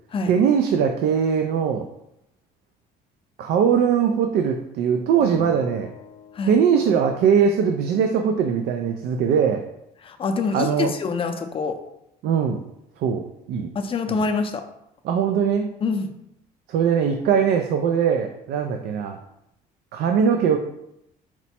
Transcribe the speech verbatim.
はい、ペニンシュラ経営のカオルンホテルっていう、当時まだね、はい、ペニンシュラが経営するビジネスホテルみたいな位置づけで、あ、でもいいですよね、あそこ。うん、そう、いい。私も泊まりました。あ、本当に？うん。それでね、一回ね、そこで、なんだっけな、髪の毛を